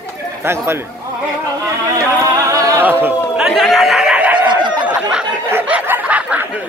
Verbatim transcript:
Tangkap balik.